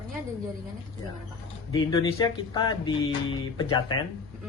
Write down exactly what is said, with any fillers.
Dan jaringannya itu gimana Pak? Di Indonesia kita di Pejaten,